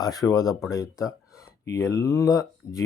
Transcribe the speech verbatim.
ಆಶೀರ್ವಾದ ಪಡೆಯುತ್ತಾ ಎಲ್ಲ ಜೀ